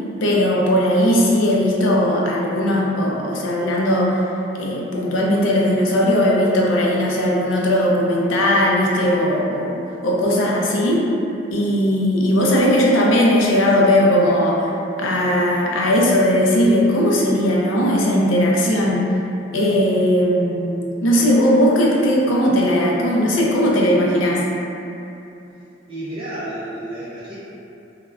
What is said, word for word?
pero por ahí sí he visto algunos, o, o sea, hablando eh, puntualmente de los dinosaurios, he visto por ahí, no sé, algún otro documental, ¿viste? O, o cosas así. Y, y vos sabés que yo también he llegado a ver como a, a eso de decir, ¿cómo sería, no? Esa interacción. Eh, no sé, vos, vos qué, qué- cómo te la, cómo- no sé, cómo te la imaginás. Y mirá, la imagino